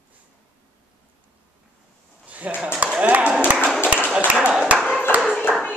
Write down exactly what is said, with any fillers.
Yeah.